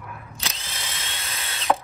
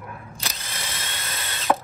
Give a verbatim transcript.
(no speech)